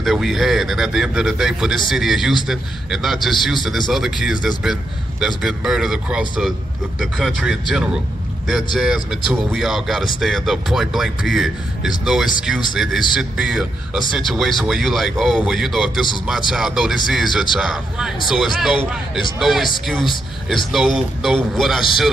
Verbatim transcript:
that we had. And at the end of the day, for this city of Houston, and not just Houston, there's other kids that's been that's been murdered across the, the, the country in general. They're Jasmine too, and we all got to stand up, point blank period. There's no excuse. It, it shouldn't be a, a situation where you like, oh, well, you know, if this was my child, no, this is your child. So it's no, it's no excuse. It's no, no what I should